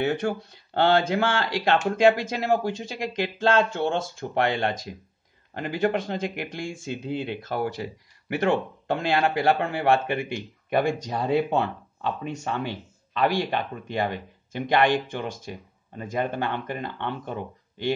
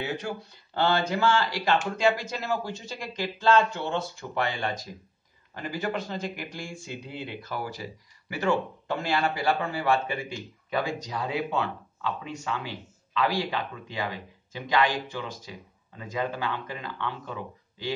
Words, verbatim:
રહ્યો છું જેમાં એક આકૃતિ આપી છે અને એમાં પૂછ્યું છે કે કેટલા ચોરસ છુપાયેલા છે અને બીજો પ્રશ્ન છે કેટલી સીધી રેખાઓ છે। મિત્રો તમને આના પહેલા પણ મેં વાત કરી હતી કે હવે જ્યારે પણ આપણી સામે આવી એક આકૃતિ આવે જેમ કે આ એક ચોરસ છે અને જ્યારે તમે આમ કરીને આમ કરો એ